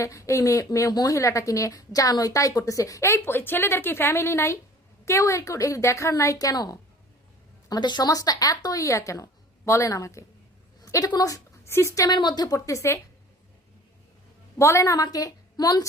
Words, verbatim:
এই মেয়ে মহিলাটাকে নিয়ে জানোই তাই করতেছে। এই ছেলেদের কি ফ্যামিলি নাই? কেউ এই দেখার নাই কেন? আমাদের সমাজটা এত ইয়া কেন বলেন আমাকে? এটা কোনো সিস্টেমের মধ্যে পড়তেছে? বলেন আমাকে। মন